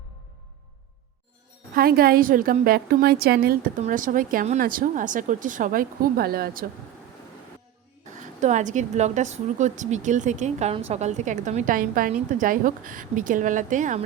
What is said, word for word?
Hi guys, welcome back to my channel. তো তোমরা সবাই কেমন আছো? আশা করছি সবাই খুব ভালো আছো। তো আজকের ব্লগটা শুরু করছি বিকেল থেকে, কারণ সকাল থেকে একদমই টাইম পাইনি। তো যাই হোক, বিকেলবেলাতে আমরা